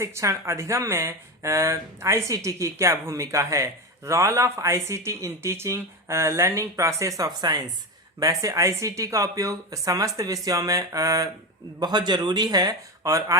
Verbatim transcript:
शिक्षण अधिगम में आईसीटी की क्या भूमिका है? Role of ICT in teaching learning process of science. वैसे आईसीटी का उपयोग समस्त विषयों में बहुत ज़रूरी है और